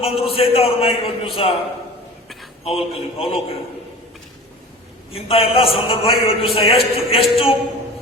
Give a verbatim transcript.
ಬಂದ್ರು ಸಹಿತ ಅವ್ರ ಮ್ಯಾಗ ಇವತ್ತು ದಿವಸ ಅವಲೋಕನ ಅವಲೋಕನ ಇಂಥ ಎಲ್ಲ ಸಂದರ್ಭ ಇವತ್ತು ದಿವಸ ಎಷ್ಟು ಎಷ್ಟು